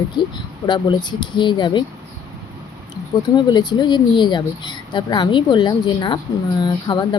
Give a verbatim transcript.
কি ওরা বলেছে খেয়ে যাবে। প্রথমে বলেছিল যে নিয়ে যাবে, তারপর আমি বললাম যে না খাবার দাবার